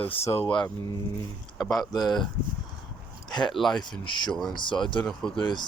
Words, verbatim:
So um, about the pet life insurance, so I don't know if we're going to